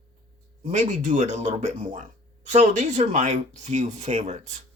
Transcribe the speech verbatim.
maybe do it a little bit more. So these are my few favorites.